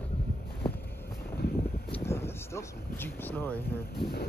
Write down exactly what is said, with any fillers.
There's still some Jeep snow right here.